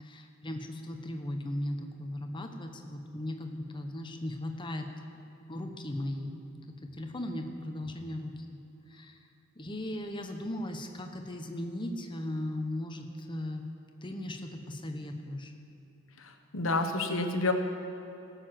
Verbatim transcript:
Прям чувство тревоги у меня такое вырабатывается. Вот мне как будто, знаешь, не хватает руки моей. Вот этот телефон у меня как продолжение руки. И я задумалась, как это изменить. Э, Может, э, ты мне что-то посоветуешь? Да, слушай, я тебе